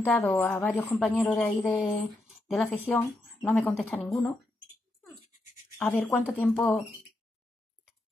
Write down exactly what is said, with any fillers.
a varios compañeros de ahí de, de la sección, no me contesta ninguno. A ver cuánto tiempo